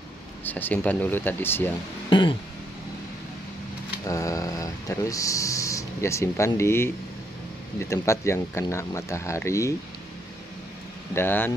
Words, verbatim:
saya simpan dulu tadi siang. uh, terus ya simpan di di tempat yang kena matahari dan